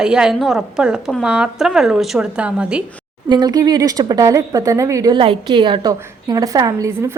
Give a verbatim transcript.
എന്ന് ഉറപ്പുള്ളപ്പോൾ മാത്രം വെള്ളം ഒഴിച്ചു കൊടുത്താൽ മതി. നിങ്ങൾക്ക് ഈ വീഡിയോ ഇഷ്ടപ്പെട്ടാൽ ഇപ്പോൾ തന്നെ വീഡിയോ ലൈക്ക് ചെയ്യുക കേട്ടോ. നിങ്ങളുടെ ഫാമിലീസിനും